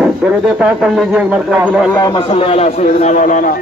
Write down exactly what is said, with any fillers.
दरूद पाक पढ़ लीजिए एक मरतबा। अल्लाहुम्मा सल्ली अला सय्यिदिना मौलाना